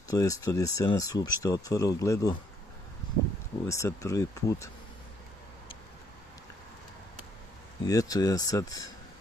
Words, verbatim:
to jest od jesenas uopšte otvara ogledu. Ovo je sad prvi put. I eto, ja sad